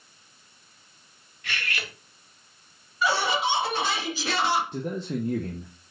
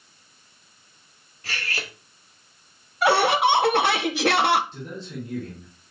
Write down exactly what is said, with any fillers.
Oh my god! So that's who knew him.